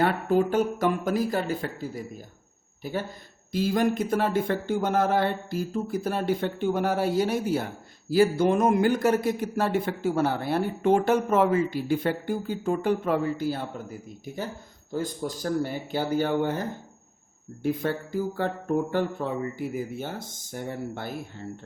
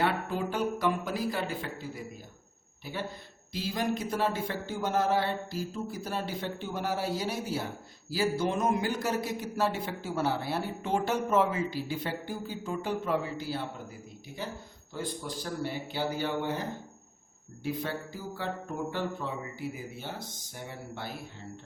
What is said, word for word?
यहाँ total company का defective दे दिया, ठीक है। टी वन कितना डिफेक्टिव बना रहा है, टी टू कितना डिफेक्टिव बना रहा है, ये नहीं दिया, ये दोनों मिल करके कितना डिफेक्टिव बना रहे हैं, यानी टोटल प्रोबेबिलिटी, डिफेक्टिव की टोटल प्रोबेबिलिटी यहाँ पर दे दी, ठीक है। तो इस क्वेश्चन में क्या दिया हुआ है, डिफेक्टिव का टोटल प्रोबेबिलिटी दे दिया सेवन बाई हंड्रेड।